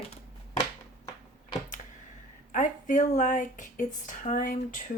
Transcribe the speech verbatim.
I feel like it's time to